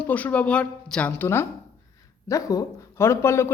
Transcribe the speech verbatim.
পশুর ব্যবহার জানতো না? দেখো হরপ্পার লোকেরা